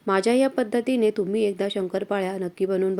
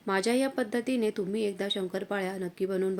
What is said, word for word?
माझ्या या पद्धतीने तुम्ही एकदा शंकरपाळ्या नक्की बनवून